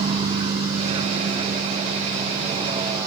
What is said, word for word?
(no speech)